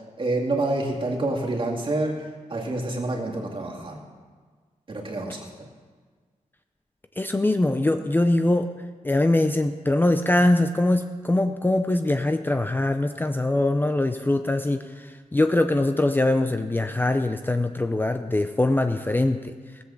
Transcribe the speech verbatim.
Eh, nómada digital y como freelancer, hay fines de semana que me toca trabajar. Pero ¿qué le vamos a hacer? Eso mismo, yo, yo digo, eh, a mí me dicen, pero no descansas, ¿cómo es, cómo, cómo puedes viajar y trabajar? No es cansador, no lo disfrutas y yo creo que nosotros ya vemos el viajar y el estar en otro lugar de forma diferente.